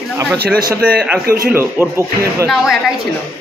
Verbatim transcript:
আপনার ছেলের সাথে আর কেউ ছিল ওর পক্ষে? না, ও একাই ছিল।